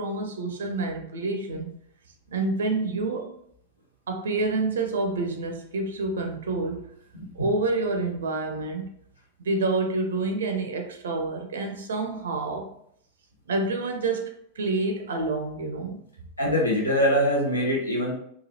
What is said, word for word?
from a social manipulation. And when your appearances or business gives you control over your environment without you doing any extra work, and somehow everyone just played along, you know. And the digital era has made it even